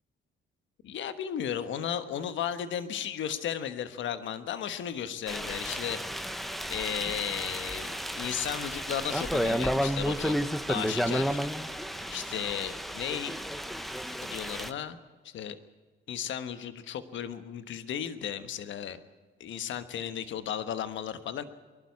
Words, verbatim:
Ya bilmiyorum. Ona onu vaat eden bir şey göstermediler fragmanda ama şunu gösterdiler işte eee insan vücutlarına Ah, pero ya andaban muy o çok felices festejando en la bağışıklık mañana. işte ne diyorlar ona işte insan vücudu çok böyle düz değil de mesela insan tenindeki o dalgalanmaları falan